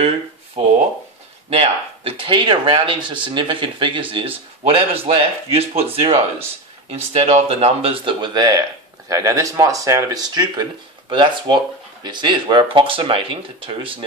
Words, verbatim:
two, four. Now, the key to rounding to significant figures is, whatever's left, you just put zeros instead of the numbers that were there. Okay, now this might sound a bit stupid, but that's what this is. We're approximating to two significant